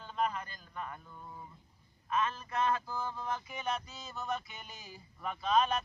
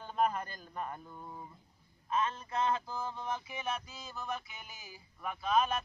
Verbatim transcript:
المهر المعلوم أنكحت موكلتي موكلي وقالت